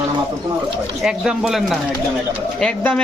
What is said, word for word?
একদম বলেন না, একদম একদম